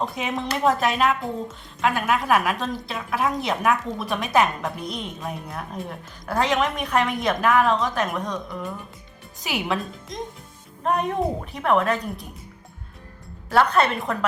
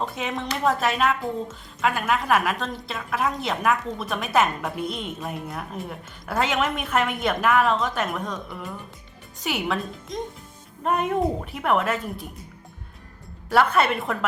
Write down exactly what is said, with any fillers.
โอเคมึงไม่พอใจหน้ากูการแต่งหน้าขนาดนั้นจนกระทั่งเหยียบหน้ากูกูจะไม่แต่งแบบนี้อีกอะไรเงี้ยเออแต่ถ้ายังไม่มีใครมาเหยียบหน้าเราก็แต่งไปเถอะเออสีมันได้อยู่ที่แบบว่าได้จริงๆแล้วใครเป็นคน